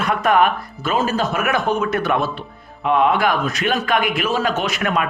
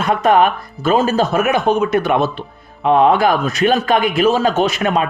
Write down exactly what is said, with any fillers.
ಹಾಕ್ತಾ ಗ್ರೌಂಡಿಂದ ಹೊರಗಡೆ ಹೋಗಿಬಿಟ್ಟಿದ್ರು ಅವತ್ತು. ಆಗ ಶ್ರೀಲಂಕಾಗೆ ಗೆಲುವನ್ನು ಘೋಷಣೆ ಮಾಡಿ